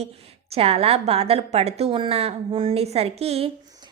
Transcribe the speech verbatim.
చాలా బాధలు పడుతూ ఉన్న ఉండేసరికి